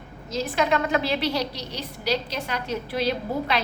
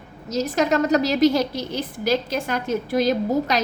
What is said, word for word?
ये इसका का मतलब ये भी है कि इस डेक के साथ जो ये बुक आई